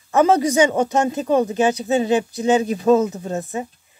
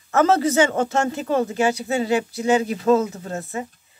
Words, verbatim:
Ama güzel, otantik oldu. Gerçekten rapçiler gibi oldu burası.